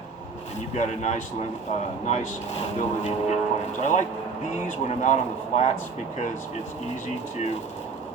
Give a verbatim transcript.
and you've got a nice, uh, nice ability to get clams. I like these when I'm out on the flats because it's easy to